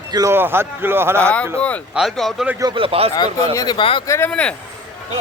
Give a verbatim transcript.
kilo સાત kilo સાડા આઠ કિલો હાલ તો આવતો ને કયો પેલા ભાવ કરતો ભાવ કરે મને